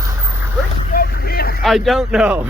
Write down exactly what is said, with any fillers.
Where's the guy from here? I don't know.